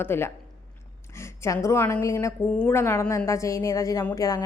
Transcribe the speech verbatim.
ത്തില്ല. ചങ്ക്രു ആണെങ്കിൽ ഇങ്ങനെ കൂടെ നടന്ന് എന്താ ചെയ്യുന്നത് ഏതാ ചെയ്യുന്നത് മമ്മൂട്ടി അത്